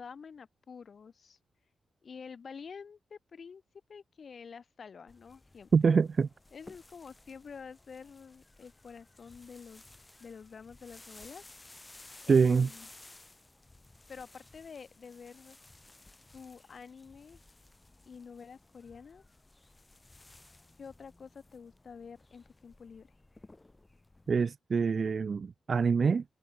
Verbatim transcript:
dama en apuros y el valiente príncipe que la salva, ¿no? Siempre. Eso es como siempre va a ser el corazón de los, de los dramas de las novelas. Sí. Um, pero aparte de, de ver tu anime y novelas coreanas, ¿qué otra cosa te gusta ver en tu tiempo libre? Este, anime.